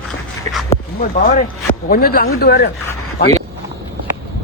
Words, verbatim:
கொஞ்சத்துல அங்கிட்டு வேற